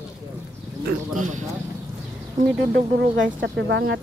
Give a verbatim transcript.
Ini duduk dulu guys, capek banget.